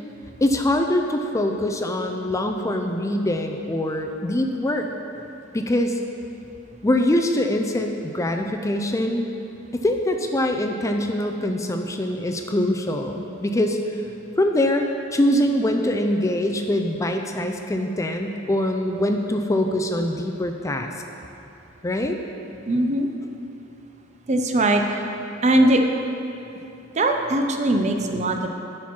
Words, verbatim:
It's harder to focus on long form reading or deep work because we're used to instant gratification. I think that's why intentional consumption is crucial because from there, choosing when to engage with bite sized content or when to focus on deeper tasks, right? Mm-hmm. That's right. And that actually makes a lot of